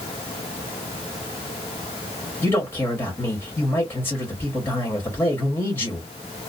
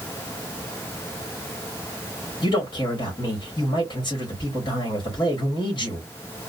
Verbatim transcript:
You don't care about me. You might consider the people dying of the plague who need you.